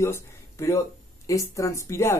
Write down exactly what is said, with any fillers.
pero es transpirable.